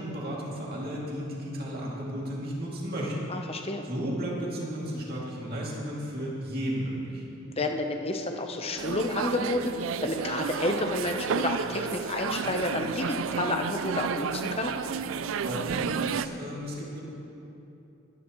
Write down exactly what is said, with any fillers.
Beratung für alle, die digitale Angebote nicht nutzen möchten. Ah, verstehe. So bleibt der Zugang zu staatlichen Leistungen für jeden möglich. Werden denn demnächst dann auch so Schulungen angeboten, damit gerade ältere Menschen oder auch Technikeinsteiger dann digitale Angebote auch nutzen können?